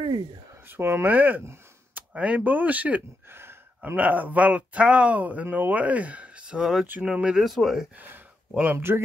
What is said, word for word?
Hey, that's where I'm at. I ain't bullshitting. I'm not volatile in no way. So I'll let you know me this way. While I'm drinking